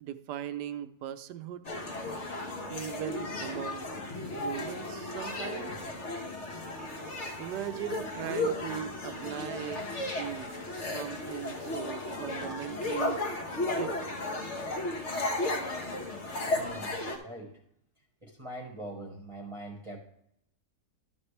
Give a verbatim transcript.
defining personhood even among humans sometimes. Imagine trying to apply it to something so fundamentally different. Right? It's mind boggling. My mind kept